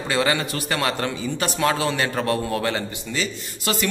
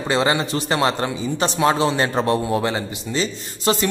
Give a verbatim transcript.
ఇప్పుడు ఎవరైనా చూస్తే మాత్రం ఇంత స్మార్ట్ గా ఉంది ఏంట్రా బాబు మొబైల్ అనిపిస్తుంది. సో